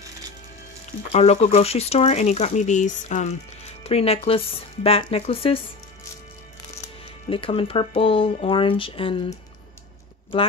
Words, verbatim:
our local grocery store, and he got me these um, three necklace bat necklaces. They come in purple, orange, and black.